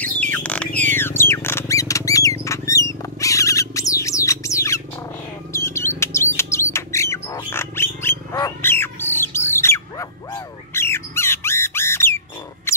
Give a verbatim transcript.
(no speech)